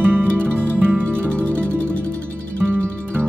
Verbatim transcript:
(no speech)